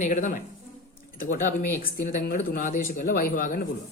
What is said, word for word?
මේකට තමයි. එතකොට අපි මේ x තියෙන තැන් වලට තුන ආදේශ කරලා y හොයාගන්න පුළුවන්.